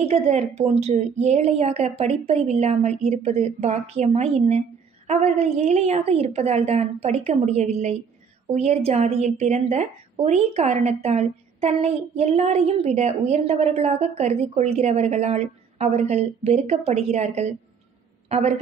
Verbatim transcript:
மேகதர் போன்று ஏழையாக படிப்பறிவில்லாமல் இருப்பது பாக்கியமாய் என்ன? அவர்கள் ஏழையாக இருப்பதால் தான் படிக்க முடியவில்லை. உயர் ஜாதியில் பிறந்த ஒரே காரணத்தால் தன்னை எல்லாரையும் விட உயர்ந்தவர்களாக கருதி கொள்கிறவர்களால் அவர்கள் வெறுக்கப்படுகிறார்கள். அவர்கள்